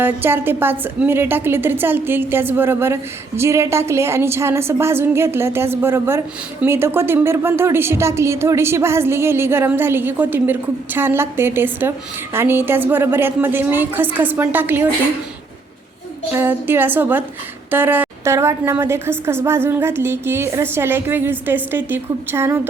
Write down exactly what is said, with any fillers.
चार ते पाच मिरे टाकले तरी चालतील. त्याचबरोबर जिरे टाकले आणि छान असं भाजून घेतलं. त्याचबरोबर मी तर कोथिंबीर पण थोडीशी टाकली, थोडीशी भाजली गेली, गरम झाली की कोथिंबीर खूप छान लागते टेस्ट. आणि त्याचबरोबर यातमध्ये मी खसखस पण टाकली होती तिळासोबत. तर तर वाटणामध्ये खसखस भाजून घातली की रश्श्याला एक वेगळीच टेस्ट येते, खूप छान होतं.